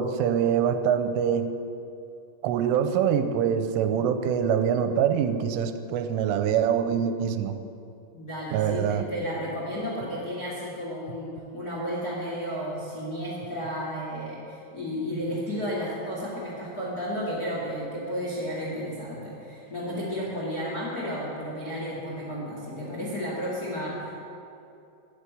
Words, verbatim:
Se ve bastante curioso y pues seguro que la voy a anotar y quizás pues me la vea hoy mismo, la Dale, sí, te, te verdad. la recomiendo porque tiene así como un- una vuelta medio siniestra eh, y, y del estilo de las cosas que me estás contando que creo que, que puede llegar a interesarte. No, no te quiero spoilear más, pero, pero mirala y después me contás. Si te parece la próxima